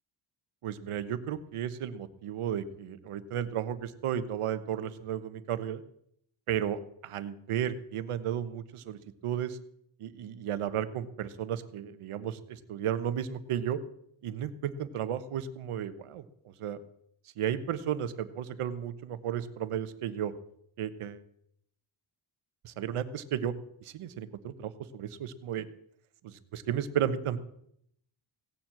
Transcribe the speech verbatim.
Pues mira, yo creo que es el motivo de que ahorita en el trabajo que estoy no va del todo relacionado con mi carrera, pero al ver que he mandado muchas solicitudes y, y- y al hablar con personas que, digamos, estudiaron lo mismo que yo y no encuentran trabajo, es como de, wow, o sea, si hay personas que a lo mejor sacaron mucho mejores promedios que yo, que, que salieron antes que yo y siguen sin encontrar un trabajo sobre eso, es como de, pues, pues ¿qué me espera a mí también?